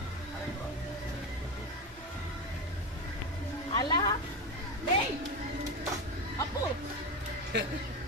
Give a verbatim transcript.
Alah. Hey. Apa?